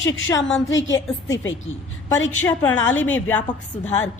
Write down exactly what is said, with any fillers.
शिक्षा मंत्री के इस्तीफे की, परीक्षा प्रणाली में व्यापक सुधार